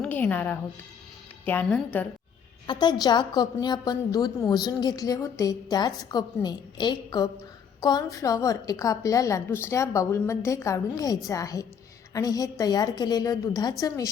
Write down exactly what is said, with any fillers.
घेणार आहोत. त्यानंतर आता ज्या कपने आपण दूध मोजून घेतले होते त्याच कपने एक कप कॉर्नफ्लॉवर एका आपल्याला दुसऱ्या बाउलमध्ये काढून घ्यायचं आहे आणि हे तयार केलेलं दुधाचं मिश्रण